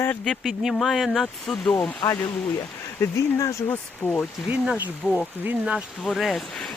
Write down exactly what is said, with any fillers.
Милосердя піднімає над судом. Алілуя! Він наш Господь, Він наш Бог, Він наш Творець,